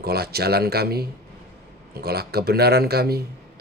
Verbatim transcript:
Engkaulah jalan kami, Engkaulah kebenaran kami,